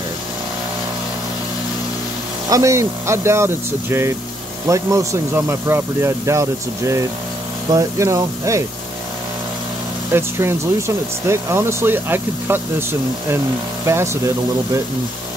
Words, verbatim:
I mean, I doubt it's a jade. Like most things on my property, I doubt it's a jade. But, you know, hey, it's translucent, it's thick. Honestly, I could cut this and, and facet it a little bit and